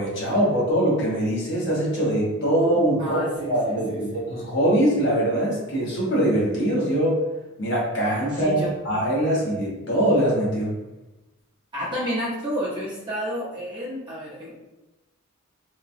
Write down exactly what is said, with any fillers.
Pues chao, por todo lo que me dices, has hecho de todo un Ah, poco, sí, sí, de, sí, de sí. tus hobbies, la verdad es que súper divertidos. Yo, mira, cantas, Sí, yo, bailas y de todo le has metido. ah, también actúo. Yo he estado en, a ver, en